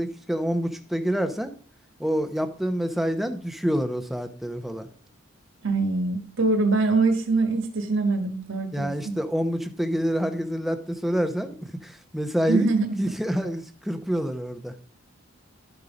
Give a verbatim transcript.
dakika on buçukta girersen o yaptığın mesaiden düşüyorlar o saatleri falan. Ay doğru, ben o işini hiç düşünemedim. Doğru Yani diyorsun. işte on buçukta gelir herkese latte sorarsan mesai kırpıyorlar orada.